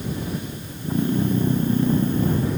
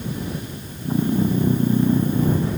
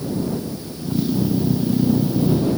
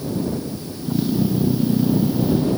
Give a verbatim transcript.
(no speech)